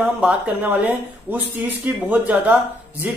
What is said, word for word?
हम बात करने वाले हैं उस चीज की बहुत ज्यादा जिद